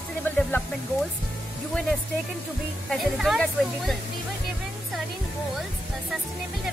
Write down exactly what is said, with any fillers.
Sustainable Development Goals U N has taken to be as an Agenda twenty thirty. We were given certain goals, uh, sustainable